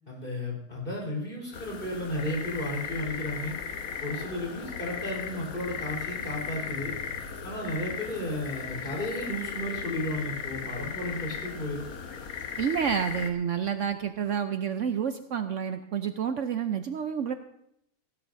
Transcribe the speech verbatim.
அந்த அதான் ரிவ்யூஸ்ங்கிற பேர்ல நெறைய பேர் வாழ்க்கைய அழிக்கிறாங்க. ஒரு சில ரிவ்யூஸ் கரெக்ட்டா இருந்து மக்களோட காசையும் காப்பாத்துது. ஆனா நெறைய பேரு கதையே லூசு மாரி சொல்லிருவாங்க. இப்போ படம் போற இன்ட்ரெஸ்ட்டே போயிரும். இல்ல. அது நல்லதா, கெட்டதா அப்படிங்கிறதெல்லாம் யோசிப்பாங்களா? எனக்கு கொஞ்சம் தோன்றது என்னன்னா, நிஜமாவே உங்கள